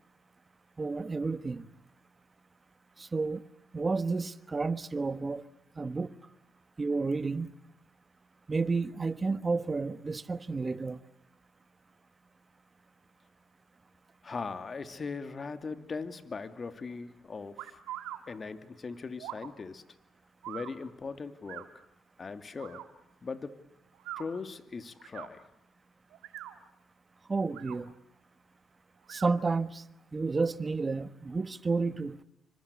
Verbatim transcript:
over everything. So, what's this current slope of a book you are reading? Maybe I can offer distraction later. Ha, it's a rather dense biography of a nineteenth century scientist. Very important work, I am sure, but the prose is dry. Oh dear. Sometimes you just need a good story to